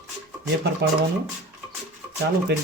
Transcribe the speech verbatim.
wafer પાડવાનું ચાલુ કરી